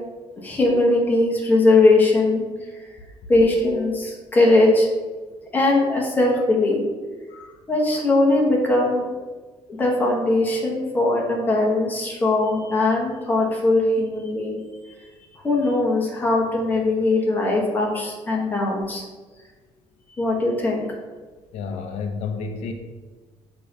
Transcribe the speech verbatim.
Humanity needs preservation, patience, courage, and a self-belief, which slowly become the foundation for a balanced, strong, and thoughtful human being who knows how to navigate life ups and downs. What do you think? Yeah, I completely